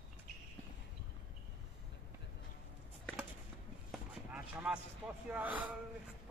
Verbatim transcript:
C'ha massi sposti la...